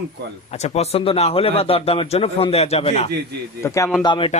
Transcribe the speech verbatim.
আচ্ছা, পছন্দ না হলে বা দরদামের জন্য ফোন দেওয়া যাবে না। তো কেমন দাম এটা?